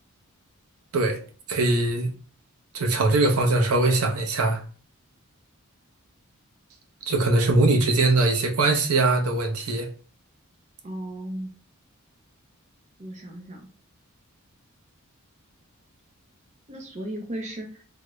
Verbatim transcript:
对，可以就朝这个方向稍微想一下，就可能是母女之间的一些关系啊的问题。哦，我想想，那所以会是